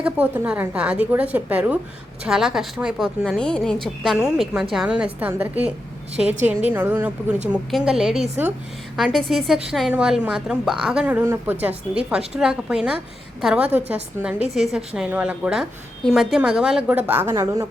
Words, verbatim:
లేకపోతున్నారంట, అది కూడా చెప్పారు. చాలా కష్టమైపోతుందని నేను చెప్తాను. మీకు మన ఛానల్ ఇస్తే అందరికీ షేర్ చేయండి. నడుము నొప్పి గురించి ముఖ్యంగా లేడీస్ అంటే సీ సెక్షన్ అయిన వాళ్ళు మాత్రం బాగా నడుము నొప్పి వచ్చేస్తుంది. ఫస్ట్ రాకపోయినా తర్వాత వచ్చేస్తుందండి సీ సెక్షన్ అయిన వాళ్ళకి కూడా. ఈ మధ్య మగవాళ్ళకి కూడా బాగా నడుము నొప్పి